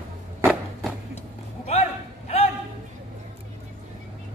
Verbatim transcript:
Bubar.